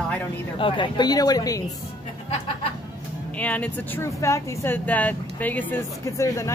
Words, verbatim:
I don't either. But okay, but you know what it means. And it's a true fact. He said that Vegas is considered the